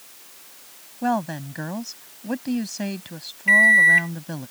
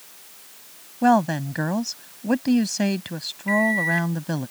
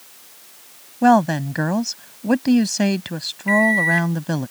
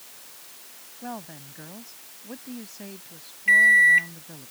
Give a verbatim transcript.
Well then, girls, what do you say to a stroll around the village?